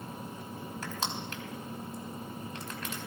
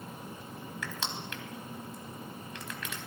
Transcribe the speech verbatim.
(no speech)